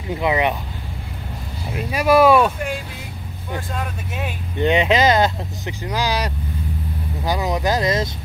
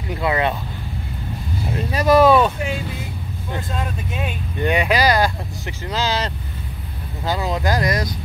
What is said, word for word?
car out. I mean, Nebo! Baby! First out of the gate. Yeah, sixty-nine. I don't know what that is.